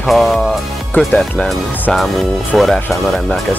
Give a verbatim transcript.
Ha kötetlen számú forrás állna rendelkezésre,